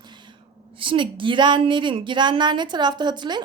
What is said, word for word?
Şimdi girenlerin, girenler ne tarafta hatırlayın?